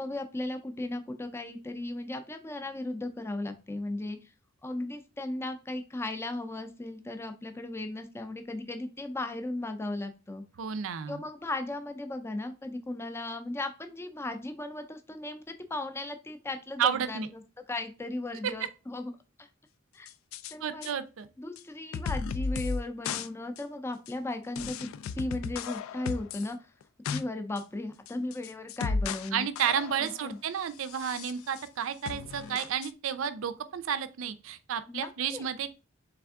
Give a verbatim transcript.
मग आपल्याला कुठे ना कुठं काहीतरी म्हणजे आपल्या मनाविरुद्ध करावं लागते. म्हणजे अगदीच त्यांना काही खायला हवं असेल, तर आपल्याकडे वेळ नसल्यामुळे कधी-कधी ते बाहेरून मागावं लागतं. हो ना. किंवा मग भाज्यामध्ये बघा ना, कधी कुणाला म्हणजे आपण जी भाजी बनवत असतो नेमकं ती पाहुण्याला ते त्यातलं आवडत जमणार नाही. नसतं, काहीतरी वर्ज्य असतो. तर मग होतं, होतं. दुसरी भाजी वेळेवर बनवणं, तर मग आपल्या बायकांचा किती म्हणजे मोठा हे होतं ना, की "अरे बापरे! आता मी वेळेवर काय बनवू?" आणि तारंबळच असं. उडते ना तेव्हा नेमकं आता काय करायचं काय आणि तेव्हा डोकं पण चालत नाही. का आपल्या मग तेच. फ्रिजमध्ये